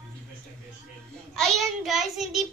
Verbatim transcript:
Ayan guys, hindi